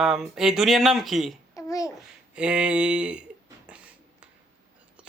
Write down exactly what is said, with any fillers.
এই দুনিয়ার নাম কি? এই